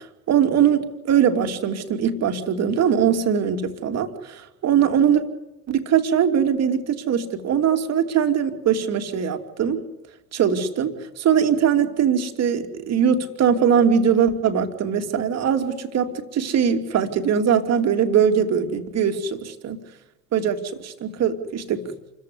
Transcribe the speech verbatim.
On, onun öyle başlamıştım ilk başladığımda ama on sene önce falan. Ona, onunla birkaç ay böyle birlikte çalıştık. Ondan sonra kendi başıma şey yaptım. Çalıştım. Sonra internetten işte YouTube'dan falan videolara da baktım vesaire. Az buçuk yaptıkça şeyi fark ediyorsun. Zaten böyle bölge bölge göğüs çalıştın, bacak çalıştın, ka- işte